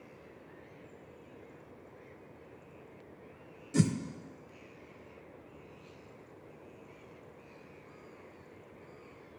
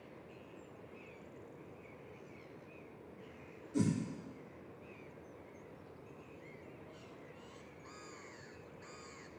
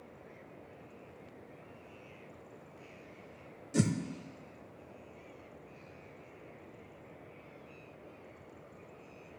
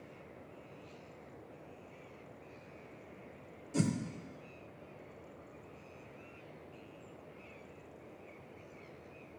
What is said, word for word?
(no speech)